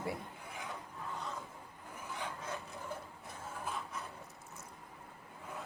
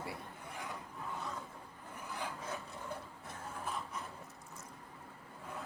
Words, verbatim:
থাকবে।